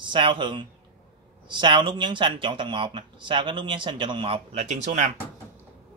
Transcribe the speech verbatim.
Sau thường sau nút nhấn xanh chọn tầng một nè, sau cái nút nhấn xanh chọn tầng một là chân số năm.